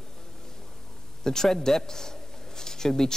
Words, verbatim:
The tread depth should be